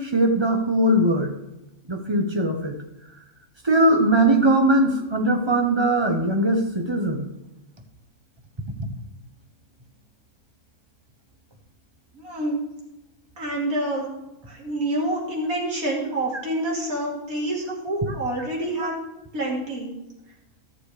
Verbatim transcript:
shape the whole world, the future of it. Still, many governments underfund the youngest citizen. Hmm. And uh, new invention often serve these who already have plenty.